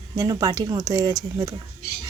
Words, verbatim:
যেন বাটির মতো হয়ে গেছে ভেতর।